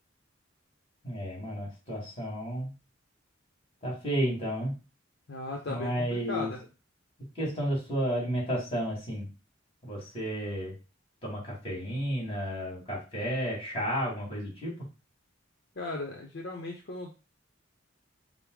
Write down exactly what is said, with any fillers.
É, mano, a situação tá feia então, hein? Ah, tá bem Mas complicada. e questão da sua alimentação, assim, você toma cafeína, café, chá, alguma coisa do tipo? Cara, geralmente quando